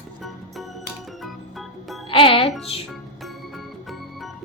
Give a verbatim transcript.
H